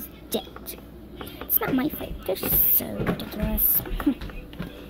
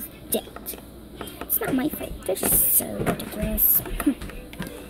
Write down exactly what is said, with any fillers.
dead. It's not my fault. They're so ridiculous.